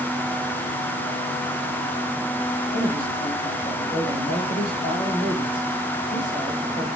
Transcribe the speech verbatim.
Movies. Make these all movies.